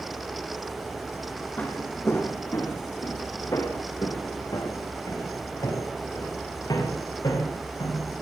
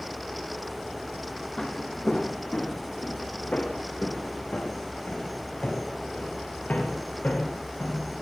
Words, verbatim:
(no speech)